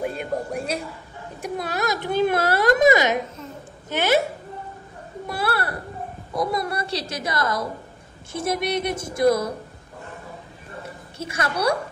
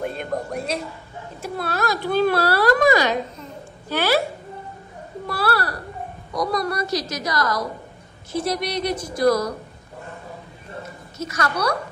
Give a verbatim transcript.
বাবারে বাবারে, এটা মা, তুমি মা আমার? হ্যাঁ মা, ও মামা খেতে দাও, খিদে পেয়ে গেছি তো, কি খাবো?